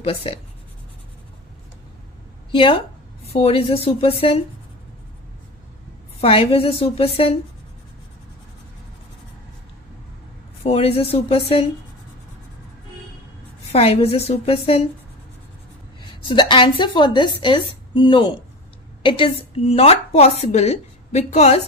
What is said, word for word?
supercell. Here four is a supercell, five is a supercell, four is a supercell, five is a supercell. So the answer for this is no. It is not possible because